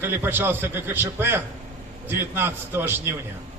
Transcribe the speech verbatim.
Коли почався ка ка че пе девятнадцатого жнивня,